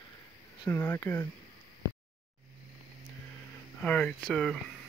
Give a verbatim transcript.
It's not good. Alright, so